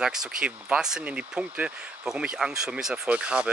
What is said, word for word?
sagst, okay, was sind denn die Punkte, warum ich Angst vor Misserfolg habe?